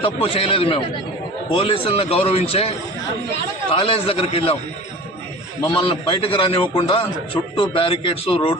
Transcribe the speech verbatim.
తప్పు చేయలేదు. మేము పోలీసులను గౌరవించే కాలేజ్ దగ్గరికి వెళ్ళాం. మమ్మల్ని బయటకు రానివ్వకుండా చుట్టూ బ్యారికేడ్స్ రోడ్